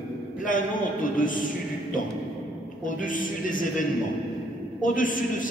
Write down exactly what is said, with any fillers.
planante au-dessus du temps, au-dessus des événements, au-dessus de